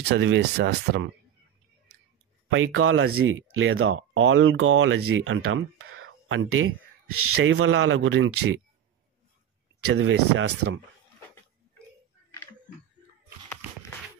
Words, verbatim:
చదివే శాస్త్రం. పైకాలజీ లేదా ఆల్గాలజీ అంటాం, అంటే శైవలాల గురించి చదివే శాస్త్రం.